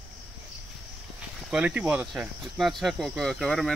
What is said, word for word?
quality बहुत अच्छा है, इतना अच्छा कवर मैंने